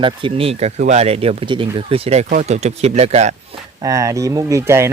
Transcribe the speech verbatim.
สำหรับคลิปนี้ก็คือว่าเดี๋ยวโบจิตเองก็คือสิได้ข้อจบจบคลิปแล้วก็อ่าดีมุกดีใจ